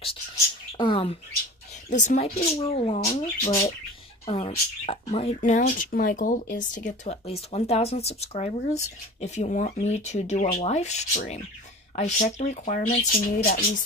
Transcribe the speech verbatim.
Um, this might be a little long, but um, my now my goal is to get to at least one thousand subscribers if you want me to do a live stream. I checked the requirements. You need at least